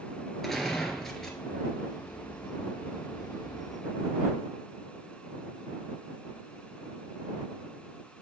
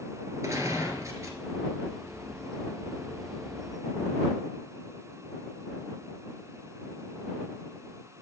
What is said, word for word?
(no speech)